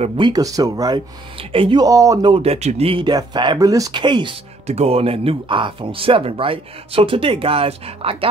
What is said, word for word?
a week or so, right? And you all know that you need that fabulous case to go on that new iPhone seven, right? So today, guys, I got